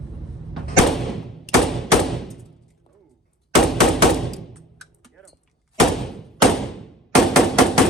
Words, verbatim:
(no speech)